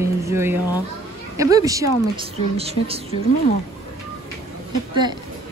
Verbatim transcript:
benziyor ya. Ya böyle bir şey almak istiyorum, içmek istiyorum ama hep de